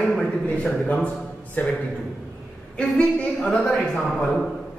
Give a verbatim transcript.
multiplication becomes seventy-two. If we take another example,